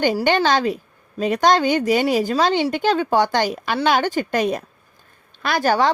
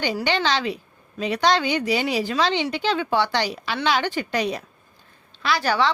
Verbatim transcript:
రెండే నావి, మిగతావి దేని యజమాని ఇంటికి అవి పోతాయి అన్నాడు చిట్టయ్య. ఆ జవాబు